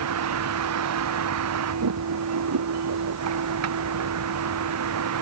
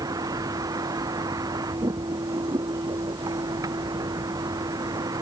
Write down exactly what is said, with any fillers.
(no speech)